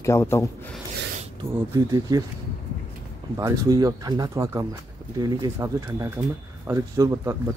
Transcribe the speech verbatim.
क्या बताऊँ। तो अभी देखिए बारिश हुई और ठंडा थोड़ा कम है, डेली के हिसाब से ठंडा कम है। और एक चीज़ और बता, बता